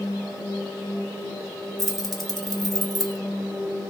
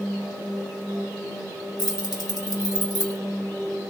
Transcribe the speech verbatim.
(no speech)